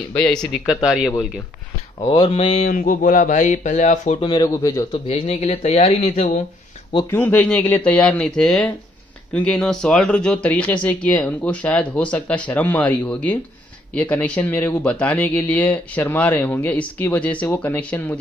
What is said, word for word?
भाई ऐसी दिक्कत आ रही है बोल के। और मैं उनको बोला भाई पहले आप फोटो मेरे को भेजो, तो भेजने के लिए तैयार ही नहीं थे वो वो क्यों भेजने के लिए तैयार नहीं थे? क्योंकि इन्होंने सॉल्डर जो तरीके से किए उनको शायद हो सकता शर्म आ रही होगी, ये कनेक्शन मेरे को बताने के लिए शर्मा रहे होंगे, इसकी वजह से वो कनेक्शन मुझे